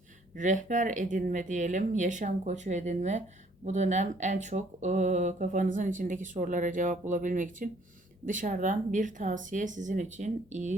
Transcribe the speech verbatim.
Rehber edinme diyelim, yaşam koçu edinme. Bu dönem en çok e, kafanızın içindeki sorulara cevap bulabilmek için dışarıdan bir tavsiye sizin için iyi.